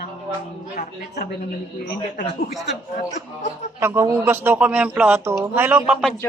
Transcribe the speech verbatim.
Ang carpet, sabi naman ni Kuya, hindi tagahugas. Tagahugas daw kami ng plato. Hello, Papa Jo.